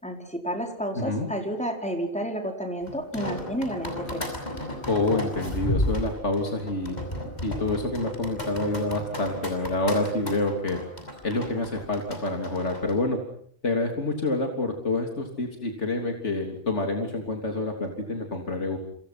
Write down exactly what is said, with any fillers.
Anticipar las pausas Ujú. ayuda a evitar el agotamiento y mantiene la mente fresca. Oh, entendido. Eso de las pausas y, y todo eso que me has comentado ayuda bastante. La verdad, ahora sí veo que es lo que me hace falta para mejorar. Pero bueno, te agradezco mucho, de verdad, por todos estos tips y créeme que tomaré mucho en cuenta eso de la plantita y me compraré uno.